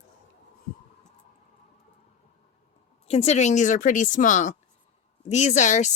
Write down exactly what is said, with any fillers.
considering these are pretty small. These are